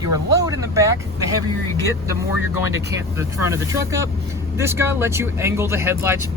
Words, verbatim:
your load in the back, the heavier you get, the more you're going to cant the front of the truck up. This guy lets you angle the headlights